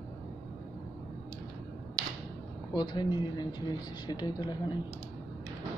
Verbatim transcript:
কোথায় নিয়ে রেঞ্জ রয়েছে সেটাই তো লেখা নেই।